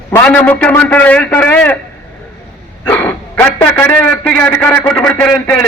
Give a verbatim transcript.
ಮಾನ್ಯ ಮುಖ್ಯಮಂತ್ರಿಗಳು ಹೇಳ್ತಾರೆ ಕಟ್ಟ ಕಡೆ ವ್ಯಕ್ತಿಗೆ ಅಧಿಕಾರ ಕೊಟ್ಟು ಬಿಡ್ತಾರೆ ಅಂತೇಳಿ.